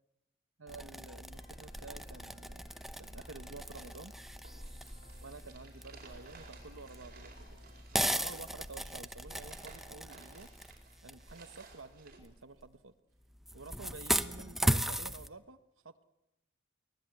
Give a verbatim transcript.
الموسيقى بتاعي كان كان آخر أسبوع في رمضان، وأنا كان عندي برد وعيان وكان كله ورا بعضه بقى كده. عملوا بقى حركة وحشة أوي، سابوني أيام خالص أول الأسبوع، يعني امتحاننا السبت وبعدين الاتنين سابوا لحد فاضي، وراحوا جايين يوم التلات تقريبا أو الأربع خطوا